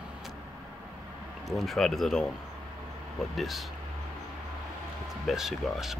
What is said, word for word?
Don't try this at home, but this is the best cigar smoke.